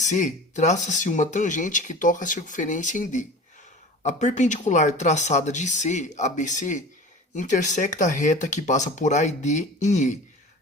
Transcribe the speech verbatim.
C, traça-se uma tangente que toca a circunferência em D. A perpendicular traçada de C a B C intersecta a reta que passa por A e D em E.